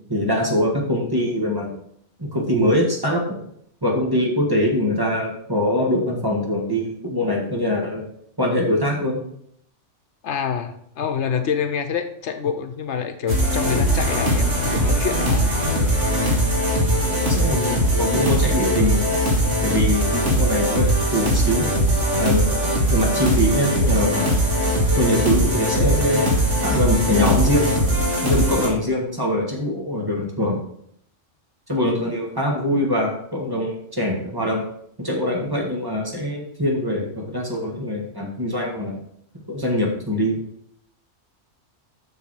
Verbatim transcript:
Thì đa số là các công ty về mặt công ty mới, startup và công ty quốc tế thì người ta có đội văn phòng thường đi bộ môn này, coi như là quan hệ đối tác thôi. À, oh, lần đầu tiên em nghe thế đấy, chạy bộ nhưng mà lại kiểu trong thời gian chạy là kiểu nói chuyện. Có cái môn chạy biểu tình, bởi vì môn này nó phù một xíu về mặt chi phí nhé, tôi nhận thứ thì sẽ tạo ra một cái nhóm riêng, một cộng đồng riêng so với chạy bộ ở đường thường. Chạy bộ đường thường thì khá là vui và cộng đồng trẻ hòa đồng. Chạy bộ này cũng vậy nhưng mà sẽ thiên về đa số những người làm kinh doanh hoặc là doanh nghiệp thường đi.